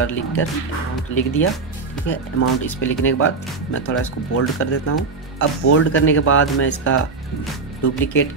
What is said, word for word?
लिख कर अमाउंट लिख दिया। ठीक है, अमाउंट इस पे लिखने के बाद मैं थोड़ा इसको बोल्ड कर देता हूँ। अब बोल्ड करने के बाद मैं इसका डुप्लीकेट